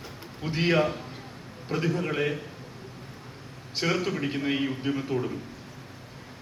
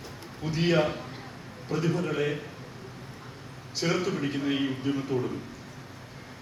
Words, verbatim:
പുതിയ പ്രതിഭകളെ ചേർത്ത് പിടിക്കുന്ന ഈ ഉദ്യമത്തോടും